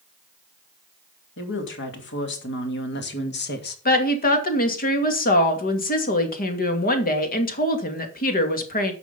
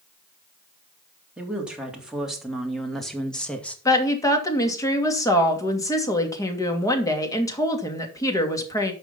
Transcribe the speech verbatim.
They will try to force them on you unless you insist. But he thought the mystery was solved when Cicely came to him one day and told him that Peter was praying